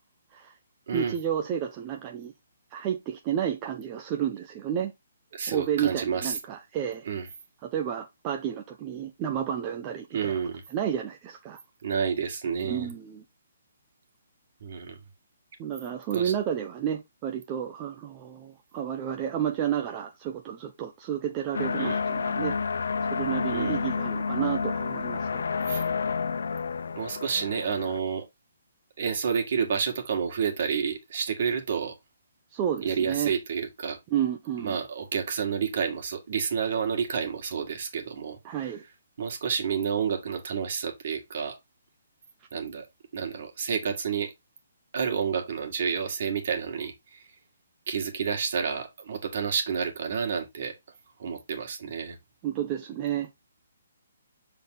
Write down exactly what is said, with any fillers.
日常生活の中に入ってきてない感じがするんですよね。欧米みたいになんか、えーうん、例えばパーティーの時に生バンド呼んだりみたいなことってないじゃないですか。うん、ないですね。うんうん、だからそういう中ではね、割とあの、まあ、我々アマチュアながらそういうことをずっと続けてられるのっていうのはね、それなりに意義があるのかなとは思いますけど。もう少しね、あの演奏できる場所とかも増えたりしてくれるとやりやすいというか、うんうん、まあお客さんの理解もそリスナー側の理解もそうですけども、はい、もう少しみんな音楽の楽しさというか、なんだ、なんだろう、生活にある音楽の重要性みたいなのに気づき出したらもっと楽しくなるかななんて思ってますね。本当ですね。